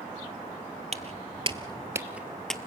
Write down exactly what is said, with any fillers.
(no speech)